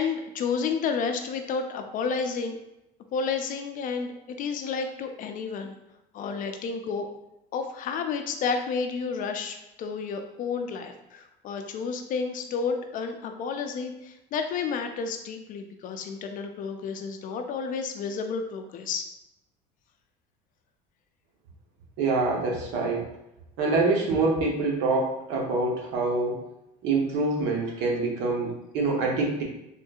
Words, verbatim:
and choosing the rest without apologizing apologizing and it is like to anyone, or letting go of habits that made you rush through your own life, or choose things don't earn apology that way matters deeply because internal progress is not always visible progress. Yeah, that's right. And I wish more people talked about how improvement can become, you know, addictive.